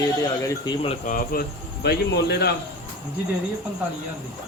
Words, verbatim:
ਇਹ ਤੇ ਆ ਗਿਆ ਜੀ ਸੀ ਮਲਕਾਪ ਬਾਈ ਜੀ ਮੁੱਲ ਇਹਦਾ ਜੀ ਦੇ ਦਈਏ ਪੰਤਾਲੀ ਹਜ਼ਾਰ ਦੀ